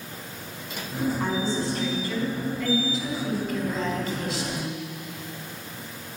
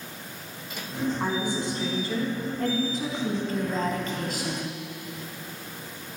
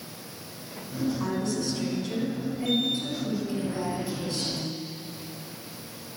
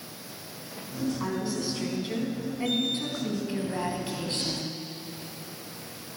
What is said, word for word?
I was a stranger and you took me with your eradication.